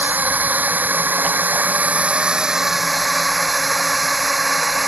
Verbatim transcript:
(no speech)